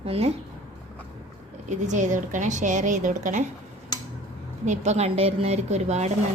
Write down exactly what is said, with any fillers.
ഒന്ന് ഇത് ചെയ്ത് കൊടുക്കണേ, ഷെയർ ചെയ്ത് കൊടുക്കണേ. ഇതിപ്പം കണ്ടുവരുന്നവർക്ക് ഒരുപാട്